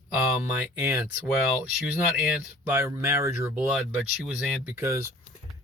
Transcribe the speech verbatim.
Uh, my aunt, well, she was not aunt by marriage or blood, but she was aunt because